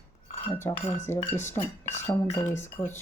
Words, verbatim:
Chocolate syrup ఇష్టం ఇష్టం ఉంటే వేసుకోవచ్చు.